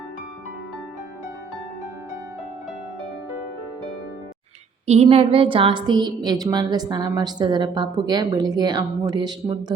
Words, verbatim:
ಈ ನಡುವೆ ಜಾಸ್ತಿ ಯಜಮಾನ್ರೆ ಸ್ನಾನ ಮಾಡಿಸ್ತಾ ಇದ್ದಾರೆ ಪಾಪುಗೆ. ಬೆಳಿಗ್ಗೆ ಅಮ್ಮೋಡಿ ಎಷ್ಟು ಮುದ್ದು